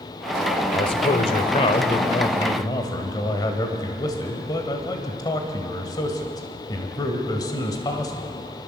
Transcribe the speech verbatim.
I suppose your crowd didn't want to make an offer until I had everything listed, but I'd like to talk to your associates in a group as soon as possible.